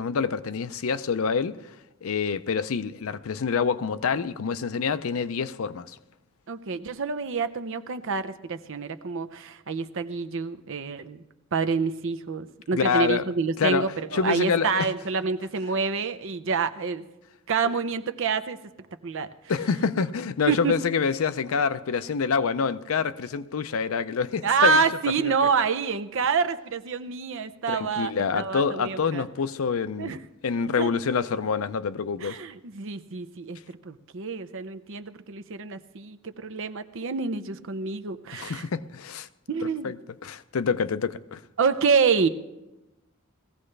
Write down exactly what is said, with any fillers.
momento le pertenecía solo a él, eh, pero sí, la respiración del agua como tal y como es enseñada tiene diez formas. Ok, yo solo veía a Tomioka en cada respiración, era como, ahí está Giyu, eh, padre de mis hijos, no sé tener hijos ni los claro. tengo, pero yo ahí está, la... él solamente se mueve y ya, es, cada movimiento que hace es espectacular. No, yo pensé que me decías en cada respiración del agua, no, en cada respiración tuya era que lo Ah, sí, no, ahí, en cada respiración mía estaba... Tranquila, estaba a, to a todos nos puso en, en revolución las hormonas, no te preocupes. Sí, sí, sí, Esther, ¿por qué? O sea, no entiendo por qué lo hicieron así, ¿qué problema tienen ellos conmigo? Perfecto, te toca, te toca. Ok.